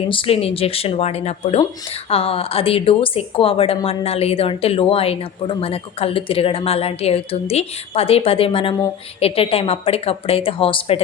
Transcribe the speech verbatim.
Insulin injection వాడినప్పుడు అది dose ఎక్కువ అవ్వడం అన్నా లేదు అంటే లో అయినప్పుడు మనకు కళ్ళు తిరగడం అలాంటివి అవుతుంది. పదే పదే మనము ఎట్ ఎ టైం అప్పటికప్పుడైతే హాస్పిటల్